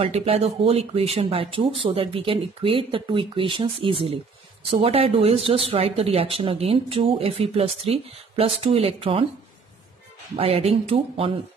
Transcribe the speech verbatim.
multiply the whole equation by two so that we can equate the two equations easily. So what I do is just write the reaction again. two Fe plus three plus two electron by adding two on